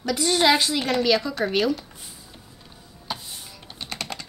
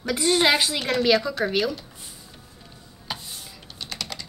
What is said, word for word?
But this is actually going to be a quick review.